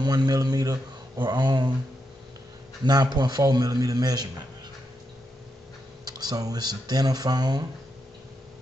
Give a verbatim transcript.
one millimeter or on nine point four millimeter measurement. So it's a thinner phone.